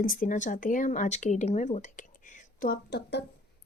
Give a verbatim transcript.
देना चाहते हैं हम आज की रीडिंग में वो देखेंगे। तो आप तब तक